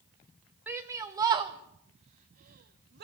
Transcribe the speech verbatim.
Leave me alone!